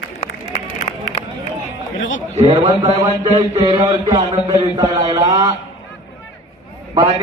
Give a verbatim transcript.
Chairman साहेबांच्या चेहऱ्यावरती आनंद दिसायला लागला.